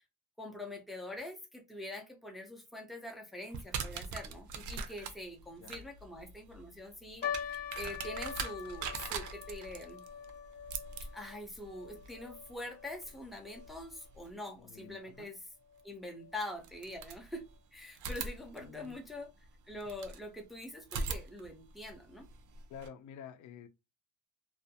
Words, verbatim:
comprometedores que tuvieran que poner sus fuentes de referencia, podría ser, ¿no? Y, y que se confirme como esta información sí eh, tiene su, su, ¿qué te diré? Ay, su, ¿tiene fuertes fundamentos o no? O simplemente es inventado, te diría, ¿no? Pero sí comparto mucho lo, lo que tú dices porque lo entiendo, ¿no? Claro, mira, eh,